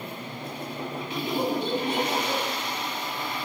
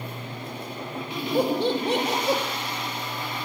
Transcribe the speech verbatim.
(no speech)